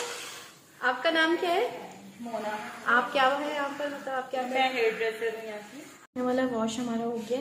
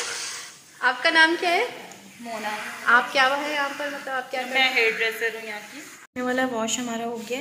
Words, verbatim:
आपका नाम क्या है? मोना। आप क्या है यहाँ पर, मतलब आप क्या? मैं हेयर ड्रेसर हूँ यहाँ की। ये वाला वॉश हमारा हो गया।